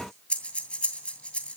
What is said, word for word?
(no speech)